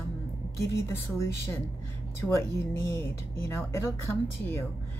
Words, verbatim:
um, give you the solution to what you need. You know, it'll come to you.